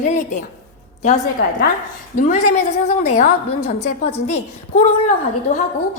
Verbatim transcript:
흘릴 때요. 되었을까요, 얘들아? 눈물샘에서 생성되어 눈 전체에 퍼진 뒤 코로 흘러가기도 하고